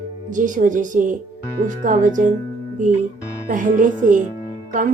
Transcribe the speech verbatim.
जिस वजह से उसका वज़न भी पहले से कम